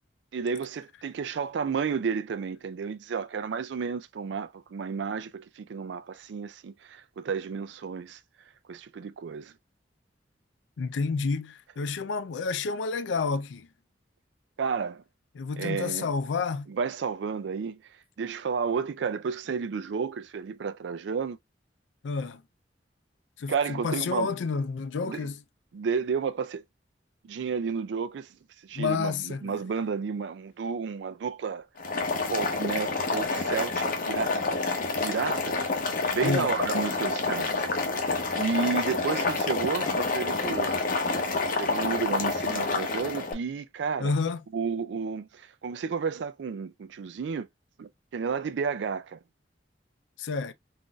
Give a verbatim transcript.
E daí você tem que achar o tamanho dele também, entendeu? E dizer, ó, quero mais ou menos para um mapa, uma imagem para que fique no mapa assim, assim, com tais dimensões, com esse tipo de coisa. Entendi. Eu achei uma, eu achei uma legal aqui. Cara, Eu vou tentar é, salvar. vai salvando aí. Deixa eu falar outra, e, cara, depois que eu saí ali do Jokers, fui ali para Trajano, Ah, você, cara, você encontrei passeou uma. ontem no, no de- Jokers? de- Dei uma passeadinha ali no Jokers, assisti ali uma- Massa. umas bandas ali, uma, um du- uma dupla folk, né, folk Celtic, né, irada, bem da Ah, hora a música dos caras. E depois que encerrou, nós pegamos, pegou um amigo da minha ensina trajando, e, cara, aham. o, o, comecei a conversar com, com um tiozinho, que ele é lá de B H, cara. Certo.